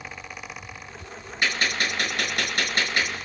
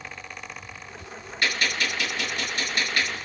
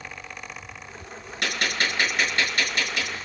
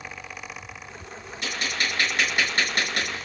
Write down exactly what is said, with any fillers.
(no speech)